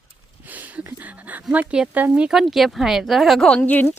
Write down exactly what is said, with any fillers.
มาเก็บแต่มีคนเก็บให้แล้วก็ของยืน